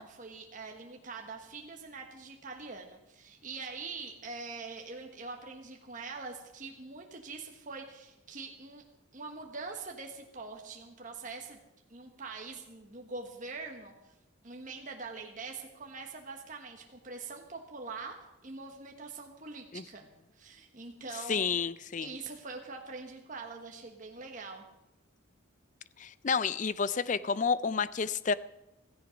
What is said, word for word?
foi é, limitada a filhos e netos de italiano. E aí é, eu, eu aprendi com elas que muito disso foi que um, uma mudança desse porte, um processo em um país, no governo, uma emenda da lei dessa começa basicamente com pressão popular e movimentação política. Então, sim, sim. Isso foi o que eu aprendi com elas, achei bem legal. Não, e, e você vê como uma questão